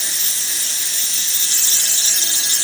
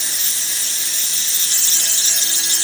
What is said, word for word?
(no speech)